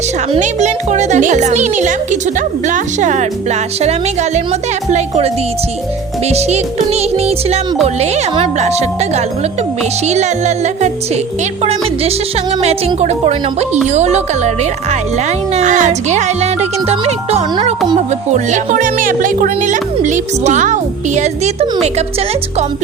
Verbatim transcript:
সামনেই ব্লেন্ড করে দেখালাম। নেক্সট নিয়ে নিলাম কিছুটা ব্লাশার। ব্লাশার আমি গালের মধ্যে অ্যাপ্লাই করে দিয়েছি। বেশি একটু নিয়ে নিয়েছিলাম বলে আমার ব্লাশারটা গালগুলো একটু বেশি লাল লাল দেখাচ্ছে। এরপর আমি ড্রেসের সঙ্গে ম্যাচিং করে পরে নেবো ইয়েলো কালারের আইলাইনার। আজকের আইলাইনারটা কিন্তু আমি একটু অন্যরকম ভাবে পরলাম। এরপরে আমি অ্যাপ্লাই করে নিলাম লিপস্টিক। ওয়াও, পিয়াজ দিয়ে তো মেকআপ চ্যালেঞ্জ কমপ্লিট।